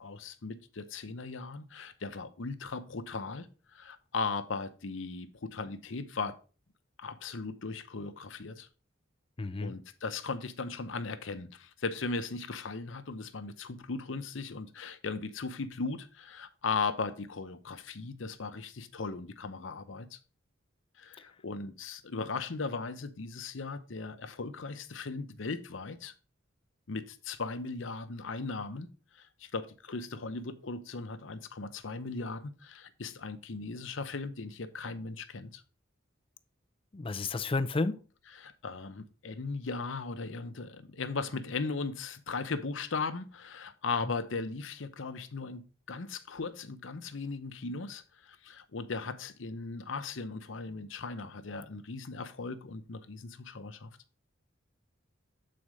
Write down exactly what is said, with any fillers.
aus Mitte der zehner Jahren. Der war ultra brutal, aber die Brutalität war absolut durchchoreografiert. Mhm. Und das konnte ich dann schon anerkennen. Selbst wenn mir es nicht gefallen hat und es war mir zu blutrünstig und irgendwie zu viel Blut, aber die Choreografie, das war richtig toll und die Kameraarbeit. Und überraschenderweise dieses Jahr der erfolgreichste Film weltweit mit zwei Milliarden Einnahmen. Ich glaube, die größte Hollywood-Produktion hat eins Komma zwei Milliarden, ist ein chinesischer Film, den hier kein Mensch kennt. Was ist das für 'n Film? Ähm, Enya oder irgend äh, irgendwas mit N und drei, vier Buchstaben, aber der lief hier, glaube ich, nur in ganz kurz in ganz wenigen Kinos und der hat in Asien und vor allem in China hat er 'n Riesenerfolg und 'ne Riesenzuschauerschaft.